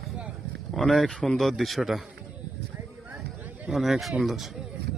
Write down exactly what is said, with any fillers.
অনেক সুন্দর দৃশ্যটা, অনেক সুন্দর।